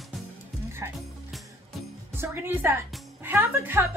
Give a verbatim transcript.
Okay. So we're gonna use that half a cup